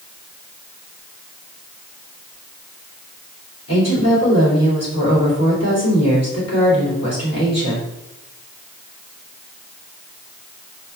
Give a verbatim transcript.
Ancient Babylonia was for over four thousand years the guardian of Western Asia.